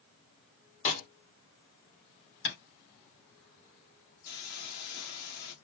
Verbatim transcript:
(no speech)